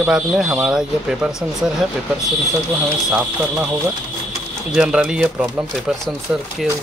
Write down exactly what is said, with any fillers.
के बाद में हमारा ये पेपर सेंसर है, पेपर सेंसर को हमें साफ़ करना होगा। जनरली ये प्रॉब्लम पेपर सेंसर के